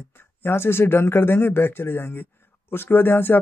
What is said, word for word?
यहाँ से इसे डन कर देंगे, बैक चले जाएंगे। उसके बाद यहाँ से आप